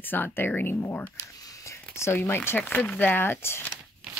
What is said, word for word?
It's not there anymore. So you might check for that.